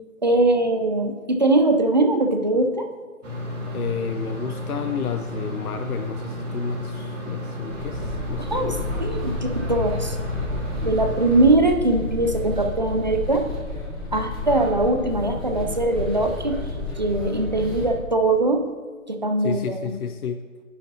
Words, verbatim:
Eh, ¿y tenés otro género que te guste? Eh, me gustan las de Marvel, no sé si tú las, las ubiques, no sé Ah, si- sí, que todas. De la primera que empieza con Capitán América hasta la última y hasta la serie de Loki, que investiga todo que están Sí, sí, sí, sí, viendo. sí.